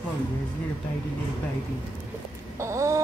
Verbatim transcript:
Oh, there's little baby, little baby. Oh.